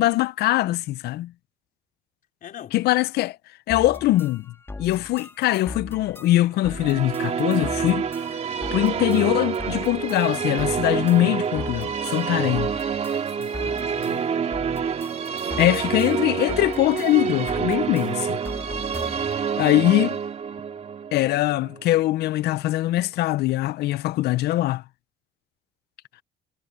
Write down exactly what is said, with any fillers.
embasbacado, assim, sabe? É, não. Que parece que é, é outro mundo. E eu fui, cara, eu fui pra um. E eu, quando eu fui em dois mil e quatorze, eu fui pro interior de Portugal, assim, era uma cidade no meio de Portugal, Santarém. É, fica entre, entre Porto e Lisboa, fica bem no meio, assim. Aí era que eu, minha mãe tava fazendo mestrado e a, e a faculdade era lá.